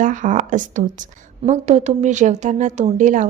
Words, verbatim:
हा असतोच. मग तो तुम्ही जेवताना तोंडी लावला